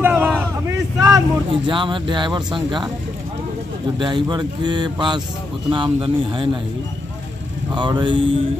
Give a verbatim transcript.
जाम है ड्राइवर संघ का, जो ड्राइवर के पास उतना आमदनी है नहीं और